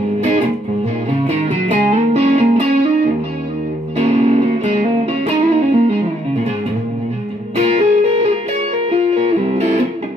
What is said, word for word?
(no speech)